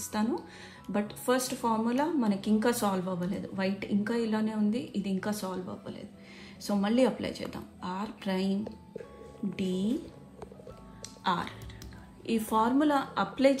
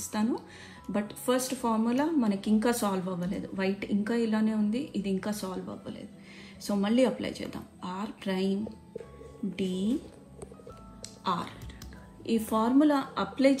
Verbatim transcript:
ఇస్తాను. But first formula మనకి ఇంకా సాల్వ్ అవ్వలేదు. వైట్ ఇంకా ఇలానే ఉంది, ఇది ఇంకా సాల్వ్ అవ్వలేదు. సో మళ్ళీ అప్లై చేద్దాం. Are prime D R. ఈ ఫార్ములా అప్లై